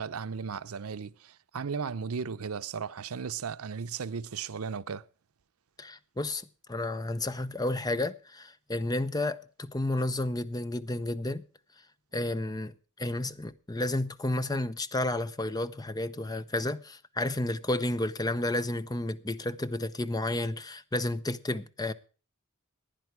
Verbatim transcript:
اعمل ايه مع زمايلي، اعمل ايه مع المدير وكده الصراحه، عشان لسه انا لسه جديد في الشغلانه وكده. بص، انا هنصحك اول حاجه ان انت تكون منظم جدا جدا جدا. أم، يعني مس- لازم تكون مثلا بتشتغل على فايلات وحاجات وهكذا. عارف ان الكودينج والكلام ده لازم يكون بت- بيترتب بترتيب معين. لازم تكتب